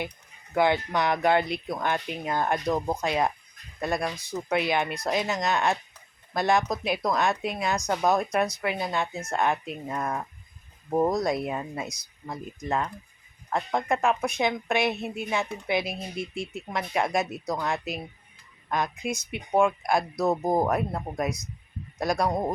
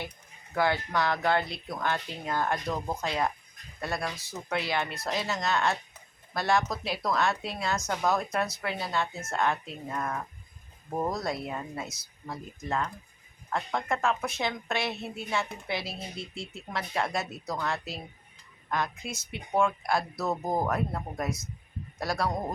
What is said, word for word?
gar ma-garlic yung ating uh, adobo, kaya talagang super yummy. So ayan na nga, at malapot na itong ating uh, sabaw. I-transfer na natin sa ating uh, bowl. Ayan, na maliit lang. At pagkatapos, syempre, hindi natin pwedeng hindi titikman kaagad itong ating uh, crispy pork adobo. Ay, naku guys, talagang